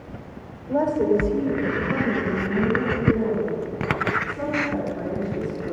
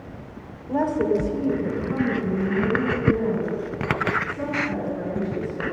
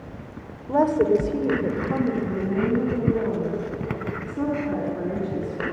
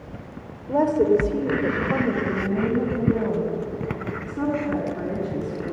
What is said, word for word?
Blessed is he that cometh in the name of the Lord. So